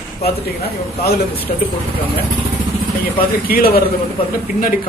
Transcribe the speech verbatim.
பாத்துட்டீங்கன்னா இவங்க காதுல இந்த ஸ்டட் போட்டுருக்காங்க. நீங்க பாத்து கீழே வர்றது வந்து பாத்தீங்கன்னா பின்னாடி